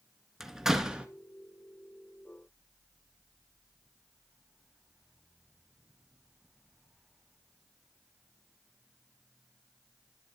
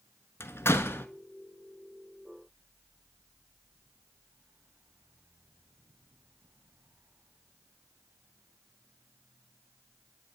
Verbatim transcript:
(no speech)